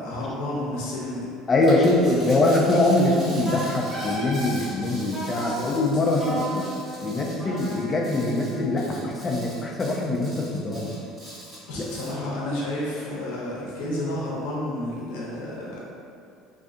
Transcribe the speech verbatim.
هربان من السجن. ايوه شفت، لو انا طول عمري شفته بيضحك واللمبي مش اللمبي بتاع، اول مره اشوفه بيمثل بجد، بيمثل لا احسن احسن واحد بيمثل في الدراما. بصراحه انا شايف الكنز ده هربان من